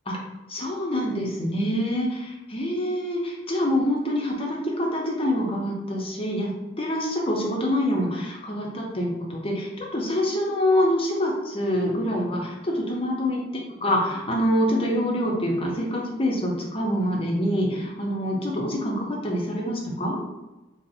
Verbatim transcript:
あ、そうなんですね。へえ。じゃあもうほんとに働き方自体も変わったし、やってらっしゃるお仕事内容も変わったっていうことで、ちょっと最初のあのしがつぐらいは、ちょっと戸惑いっていうか、あの、ちょっと要領っていうか、生活ペースをつかむまでに、あの、ちょっとお時間かかったりされましたか？